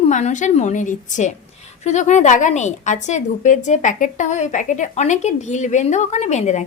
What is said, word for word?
মানুষের মনের ইচ্ছে। শুধু ওখানে দাগা নেই, আছে ধূপের যে প্যাকেটটা হয় ওই প্যাকেটে অনেকে ঢিল বেঁধেও ওখানে বেঁধে রাখে।